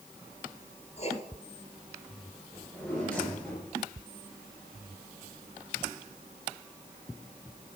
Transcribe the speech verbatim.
(no speech)